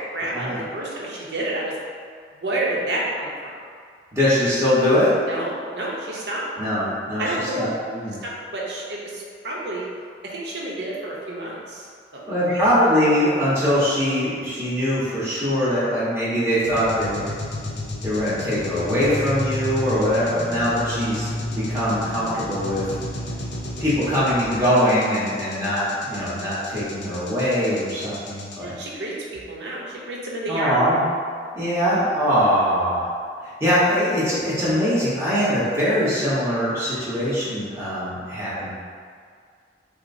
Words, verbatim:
grandma the Mhm. first time she did it, I was like, "Where did that come from?" Does she still do it? No, no, she stopped. No, no, I she don't know, stopped, she mm. stopped, but sh it was probably I think she only did it for a few months, but we Well, really probably until she she knew for sure that, like, maybe they thought they were they were gonna take her away from you or whatever. Now that she's become comfortable with people coming and going and and not, you know, not taking her away or something, Yeah, but she greets people now, she greets 'em in the yard. Aw, yeah? Aw. Yeah, i it's it's amazing. I had a very similar situation, um, happen